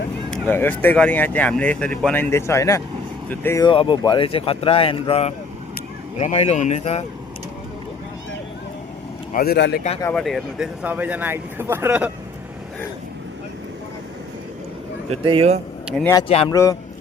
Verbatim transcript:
र यस्तै गरी यहाँ चाहिँ हामीले यसरी बनाइँदैछ होइन। त्यही हो, अब भरे चाहिँ खतरा यहाँनिर रमाइलो हुनेछ। हजुरहरूले कहाँ कहाँबाट हेर्नुहुँदैछ सबैजना आइदिनु पर्यो। त्यही हो। यहाँ चाहिँ हाम्रो